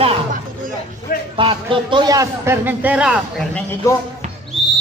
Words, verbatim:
Pato Toyas Fermentera, Perneng Igo.